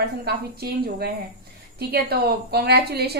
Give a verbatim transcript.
Person काफी change हो गए हैं। ठीक है, तो कॉन्ग्रेचुलेशन